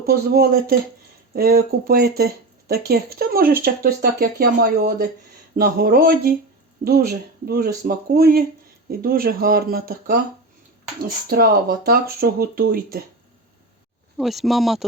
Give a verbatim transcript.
дозволити е, купити таких. Це може ще хтось так, як я маю оде на городі. Дуже, дуже смакує і дуже гарна така страва. Так що готуйте. Ось мама тут